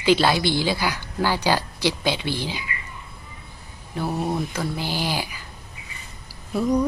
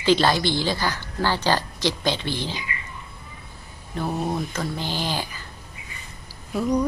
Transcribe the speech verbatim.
ติดหลายหวีเลยค่ะน่าจะเจ็ดแปดหวีเนี่ยนู่นต้นแม่